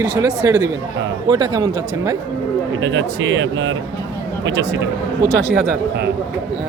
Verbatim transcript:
তিরিশ হলে ছেড়ে দিবেন। হ্যাঁ। ওইটা কেমন চাচ্ছেন ভাই? এটা যাচ্ছে আপনার পঁচাশি টাকা। পঁচাশি হাজার। হ্যাঁ।